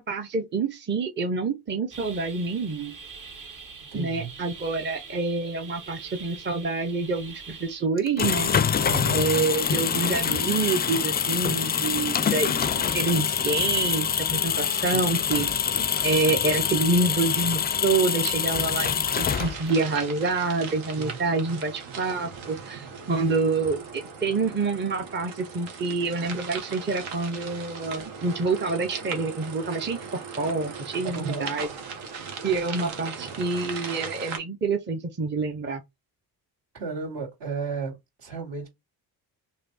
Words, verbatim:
parte em si, eu não tenho saudade nenhuma. Né? Agora, é uma parte que eu tenho saudade de alguns professores, né? É, de alguns amigos, assim, de, de terem ciência, apresentação, que é, era aquele nívelzinho todo, chegava lá e conseguia rasgar, deixar metade de bate-papo. Quando tem uma, uma parte assim que eu lembro bastante, era quando a gente voltava das férias, a gente voltava cheio de fofoca, cheio de novidade. Que é uma parte que é, é bem interessante, assim, de lembrar. Caramba, é, realmente